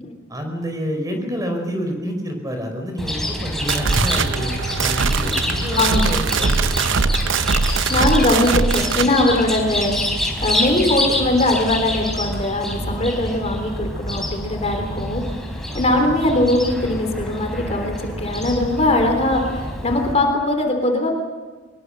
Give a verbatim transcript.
அந்த எண்கள வந்து இவரு திணிச்சிருப்பாரு. அத வந்து நீங்க எப்ப பார்த்தீங்க? அது உங்களுக்கு ஆமா. புத்தகத்துல இருக்கும். நானும் கவனிச்சிருக்கேன். ஏன்னா அவரோட அந்த அ மெயின் மோட்டிவ் வந்து அதுவா தானே இருக்கும். அந்த அந்த சம்பளத்த வந்து வாங்கி குடுக்கணும் அப்படிங்கிறதா இருக்கும். நானுமே அந்த ஓவியத்த நீங்க சொல்ற மாதிரி கவனிச்சிருக்கேன். ஆனா அது ரொம்ப அழகா நமக்கு பார்க்கும்போது அது பொதுவா